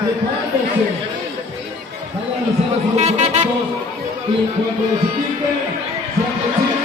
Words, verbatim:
Prepárense. Vayan a empezar a sus momentos y cuando se quiten, se